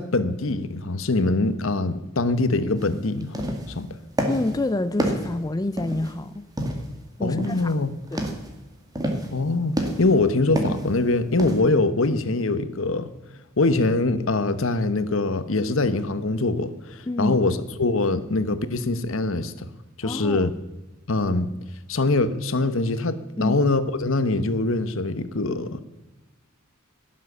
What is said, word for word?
本地哈，是你们啊、呃、当地的一个本地银行上班。嗯，对的，就是法国的一家银行。我是在法国。对。哦，因为我听说法国那边，因为我有我以前也有一个，我以前呃在那个也是在银行工作过，然后我是做那个 business analyst，就是嗯商业商业分析。他然后呢，我在那里就认识了一个